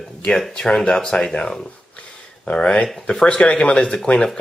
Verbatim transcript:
get turned upside down. All right. The first card I recommend is the Queen of